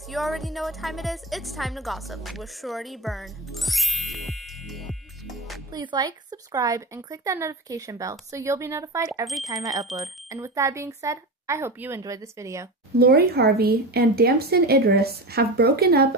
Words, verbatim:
You already know what time it is. It's time to gossip with Shorty Byrne. Please like, subscribe, and click that notification bell so you'll be notified every time I upload. And with that being said, I hope you enjoyed this video. Lori Harvey and Damson Idris have broken up